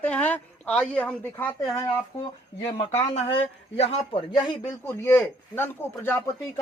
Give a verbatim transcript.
हैं। आइए हम दिखाते हैं आपको, ये मकान है यहाँ पर, यही बिल्कुल ये ननकू प्रजापति का